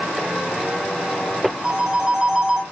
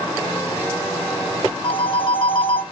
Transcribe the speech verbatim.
(no speech)